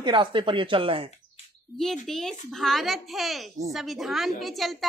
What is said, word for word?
के रास्ते पर ये चल रहे हैं। ये देश भारत है, संविधान पे चलता